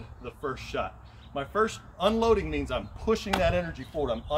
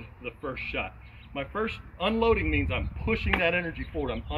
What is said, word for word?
the first shot. My first unloading means I'm pushing that energy forward. I'm